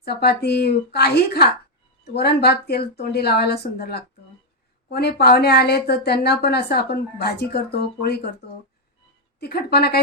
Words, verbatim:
चपाती काही खा, वरण भात केलं तोंडी लावायला सुंदर लागतं. कोणी पाहुणे आले तर त्यांना पण असं आपण भाजी करतो, पोळी करतो. तिखटपणा काही